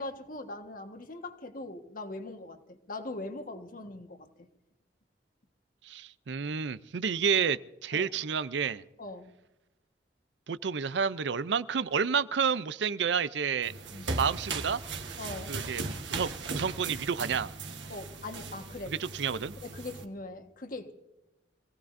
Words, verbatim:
그래가지고 나는 아무리 생각해도 나 외모인 것 같아. 나도 외모가 우선인 것 같아. 음, 근데 이게 제일 어, 중요한 게 어, 보통 이제 사람들이 얼만큼 얼만큼 못생겨야 이제 마음씨보다 그 어, 이제 우선, 우선권이 위로 가냐 어, 아니, 아, 그래. 그게 좀 중요하거든. 근데 그게 중요해. 그게